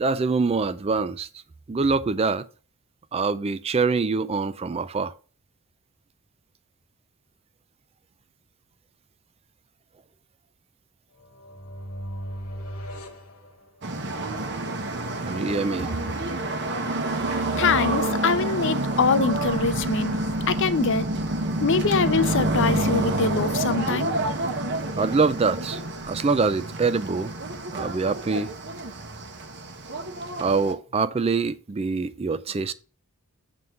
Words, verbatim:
That's even more advanced. Good luck with that. I'll be cheering you on from afar. You hear me? Thanks, I will need all encouragement I can get. Maybe I will surprise you with a loaf sometime. I'd love that. As long as it's edible, I'll be happy. I'll happily be your taste